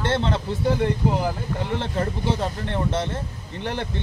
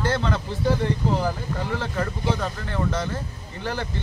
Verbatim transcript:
అంటే మన పుస్తకాలు ఎక్కువాలి, తల్లుల కడుపుకోత అట్లనే ఉండాలి, ఇళ్ళ